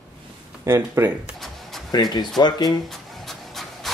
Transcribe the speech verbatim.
and print. Print is working.